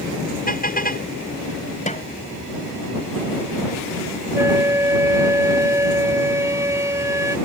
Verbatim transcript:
(no speech)